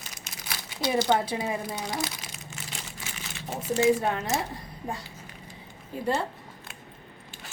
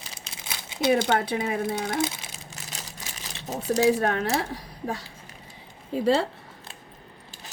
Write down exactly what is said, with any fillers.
ഈ ഒരു പാറ്റേണിൽ വരുന്നതാണ്. ഓക്സിഡൈസ്ഡ് ആണ്. ഇതാ ഇത്